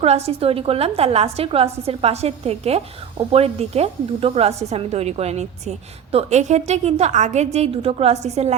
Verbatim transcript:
Cross stitch তৈরি করলাম, তার লাস্টের ক্রস স্টিচের পাশের থেকে উপরের দিকে দুটো ক্রস স্টিচ আমি তৈরি করে নিচ্ছি। তো এক্ষেত্রে কিন্তু আগের যেই দুটো ক্রস স্টিচের